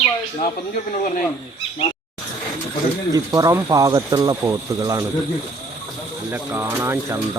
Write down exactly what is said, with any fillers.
ഇപ്പുറം ഭാഗത്തുള്ള പോത്തുകളാണ്. നല്ല കാണാൻ ചന്ത.